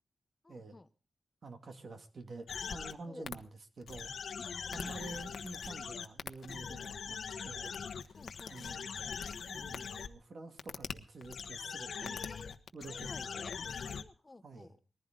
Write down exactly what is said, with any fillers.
ええ、ほうほあの歌手が好きで、まあ、日本人なんですけど、あんまり日本では有名ではなくて、う。ほうほうほう。あの、フランスとかで一時期すごく売れてました。ほうはい。ほう。